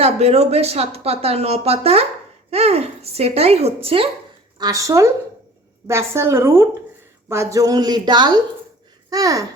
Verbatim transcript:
বেরোবে সাত পাতা ন পাতা, হ্যাঁ, সেটাই হচ্ছে আসল ব্যাসাল রুট বা জংলি ডাল, হ্যাঁ।